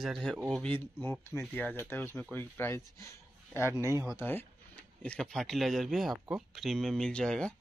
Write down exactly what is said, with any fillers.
है वो भी मुफ्त में दिया जाता है, उसमें कोई प्राइस ऐड नहीं होता है। इसका फर्टिलाइज़र भी आपको फ्री में मिल जाएगा।